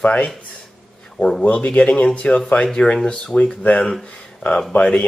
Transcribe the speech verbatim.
fight or will be getting into a fight during this week, then uh, by the